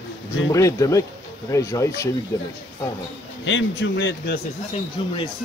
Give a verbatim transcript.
Cumhuriyet demek, Recai Çevik demek. Aha. Hem Cumhuriyet Gazetesi hem Cumhuriyetsiz